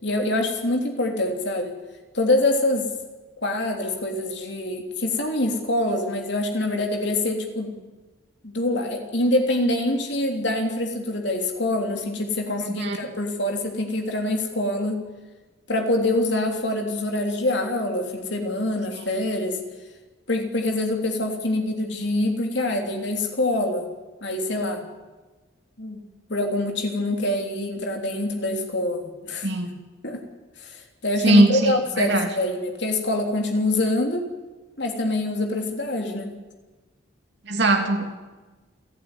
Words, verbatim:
E eu, eu acho isso muito importante, sabe? Todas essas quadras, coisas de que são em escolas, mas eu acho que na verdade deveria ser tipo do independente da infraestrutura da escola, no sentido de você conseguir uhum. entrar por fora, você tem que entrar na escola para poder usar fora dos horários de aula, fim de semana, férias, porque, porque às vezes o pessoal fica inibido de ir porque ah, é dentro da escola, aí sei lá, por algum motivo não quer ir entrar dentro da escola. Sim. Então eu achei muito legal que sério isso daí, né? Porque a escola continua usando, mas também usa para a cidade, né? Exato.